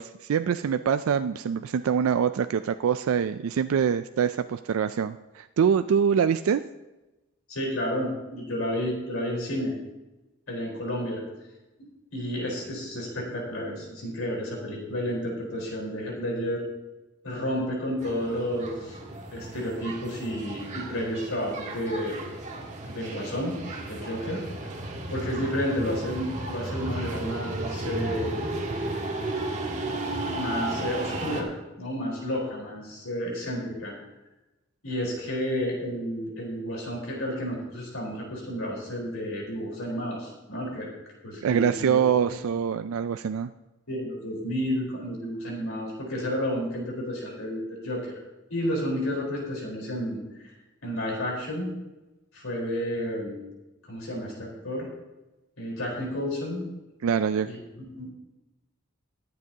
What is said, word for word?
siempre se me pasa, se me presenta una otra que otra cosa y, y siempre está esa postergación. ¿Tú, tú la viste? Sí, claro, y yo la vi, yo la vi en cine, allá en Colombia, y es, es espectacular, es, es increíble esa película y la interpretación de Heath Ledger rompe con todos los estereotipos y, y previos trabajos de, del Guasón, del Joker, porque es diferente, lo hace, lo hace de una manera más, eh, más eh, oscura, ¿no? Más loca, más eh, excéntrica. Y es que el, el Guasón que, al que nosotros estamos acostumbrados es el de dibujos animados, ¿no? El que, que, pues, Es inició en los, gracioso, ¿no? Algo así, ¿no? sí, en los dos mil con los dibujos animados, porque esa era la única interpretación del, del Joker. Y las únicas representaciones en, en live action fue de, ¿cómo se llama este actor? Eh, Jack Nicholson. Claro, yo, Y,